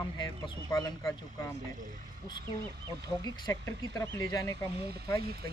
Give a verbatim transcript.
काम है पशुपालन का जो काम है उसको औद्योगिक सेक्टर की तरफ ले जाने का मूड था। ये